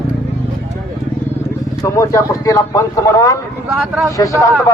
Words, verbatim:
समोरच्या कुस्तीला पंच म्हणून शशिकांत